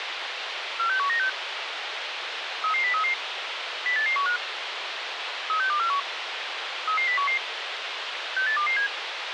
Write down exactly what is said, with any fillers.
(no speech)